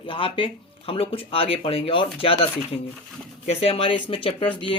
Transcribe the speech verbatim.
यहाँ पे हम लोग कुछ आगे पढ़ेंगे और ज़्यादा सीखेंगे। जैसे हमारे इसमें चैप्टर्स दिए